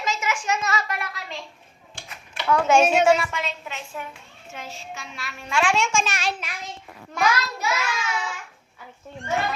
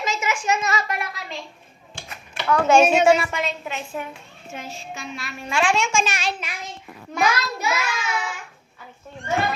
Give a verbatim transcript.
May trash can na pala kami. Oh guys, ito na pala yung trash, trash can namin. Marami yung kanaan namin. Mangga!